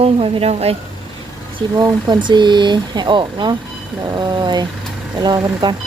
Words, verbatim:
โมงพี่น้องเอ้ยสี่โมงเพิ่นสิให้ออกเนาะเดี๋ยวจะรอเพิ่นก่อน